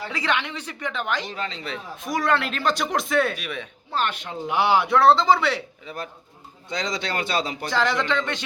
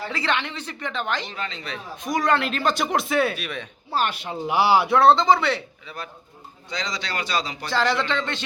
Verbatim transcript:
এটা কি রানিং হইছে পিয়াটা ভাই? ফুল রানিং ভাই। ফুল রানিং ডিম বাচ্চা করছে? জি ভাই। মাশাআল্লাহ। জোড়া কত পড়বে? এটা বাট চার হাজার টাকা আমার চাওয়া দাম। চার হাজার টাকা বেশি